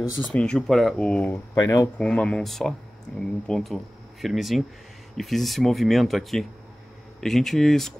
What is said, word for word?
Eu suspendi o, para, o painel com uma mão só, um ponto firmezinho, e fiz esse movimento aqui. A gente